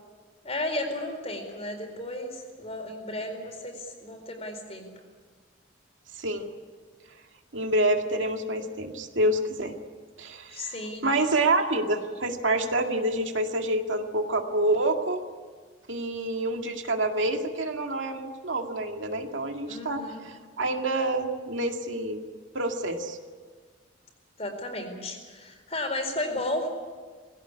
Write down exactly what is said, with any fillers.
É, e é por um tempo, né? Depois, lo- em breve, vocês vão ter mais tempo. Sim, em breve teremos mais tempo, se Deus quiser. Sim. Mas é a vida, faz parte da vida, a gente vai se ajeitando pouco a pouco e um dia de cada vez, querendo ou não, é muito novo ainda, né? Então a gente tá uhum. ainda nesse processo. Exatamente. Ah, mas foi bom.